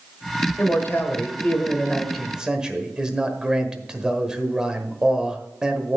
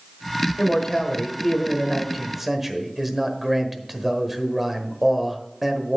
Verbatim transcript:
Immortality, even in the nineteenth century, is not granted to those who rhyme awe and war.